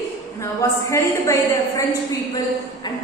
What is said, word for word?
was held by the French people and